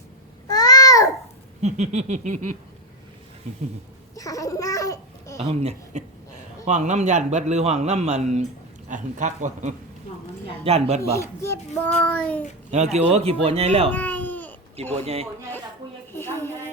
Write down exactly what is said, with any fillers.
เอาเนี่ยห้องน้ำยันเบิดหรือห้องน้ำมันอันคักวะยันเบิดบ่กี่บอยเออกี่โอ้กี่ปวดใหญ่แล้วกี่ปวดใหญ่